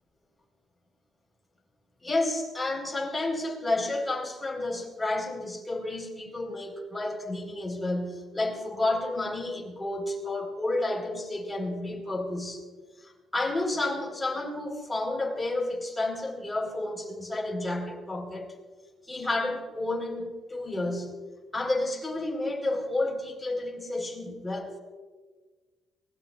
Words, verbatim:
Yes, and sometimes the pleasure comes from the surprising discoveries people make while cleaning as well, like forgotten money in coats or old items they can repurpose. I know some someone who found a pair of expensive earphones inside a jacket pocket he hadn't worn in two years, and the discovery made the whole decluttering session well.